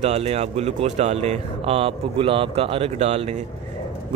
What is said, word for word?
डाल लें, आप ग्लूकोज डाल लें, आप गुलाब का अर्क डाल लें,